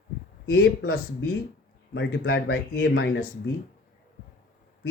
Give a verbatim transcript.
a plus b multiplied by a minus b,